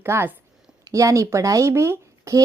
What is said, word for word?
विकास यानी पढ़ाई भी